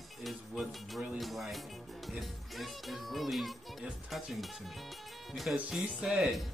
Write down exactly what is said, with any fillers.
is what's really like, it's, it's, it's really, it's touching to me. Because she said,